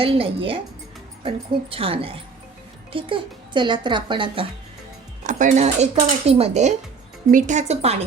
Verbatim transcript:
नाही आहे पण खूप छान आहे. ठीक आहे, चला तर आपण आता आपण एका वाटीमध्ये मिठाचं पाणी